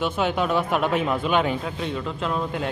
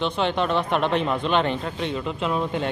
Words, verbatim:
दोस्तों ਅੱਜ ਤੁਹਾਡੇ ਵਾਸਤੇ ਤੁਹਾਡਾ ਭਾਈ ਮਾਜ਼ੂਲ ਆ ਰਹੀ ਟਰੈਕਟਰ YouTube ਚੈਨਲ ਉੱਤੇ